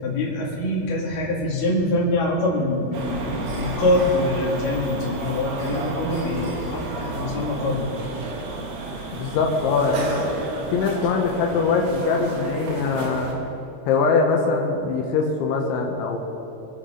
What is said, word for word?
فبيبقى في كذا حاجة في الgym فاهم ليها علاقة بال بالcardio زي ما بنسميه اللي هو هتلاقي كله بيسمى cardio. بالظبط اه في ناس كمان بتحب هواية الجري إن هي هواية مثلا بيخسوا مثلا أو